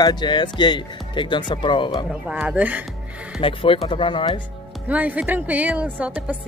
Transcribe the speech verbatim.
A Jéssica, e aí? O que que deu nessa prova? Aprovada. Como é que foi? Conta pra nós. Mas foi tranquilo, só ter paciência.